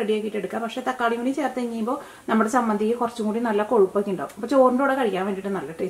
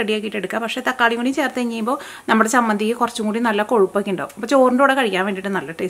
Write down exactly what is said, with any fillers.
റെഡിയാക്കിയിട്ട് എടുക്കുക. പക്ഷേ തക്കാളി കൂടി ചേർത്ത് കഴിയുമ്പോൾ നമ്മുടെ ചമ്മന്തിക്ക് കുറച്ചും കൂടി നല്ല കൊഴുപ്പൊക്കെ ഉണ്ടാവും. അപ്പോൾ ചോറിൻ്റെ കൂടെ കഴിക്കാൻ വേണ്ടിയിട്ട് നല്ല ടേസ്റ്റ്.